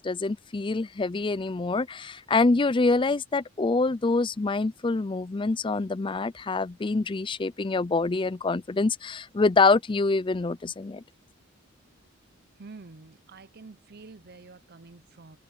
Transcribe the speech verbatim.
doesn't feel heavy anymore, and you realize that all those mindful movements on the mat have been reshaping your body and confidence without you even noticing it. Hmm, I can feel where you're coming from.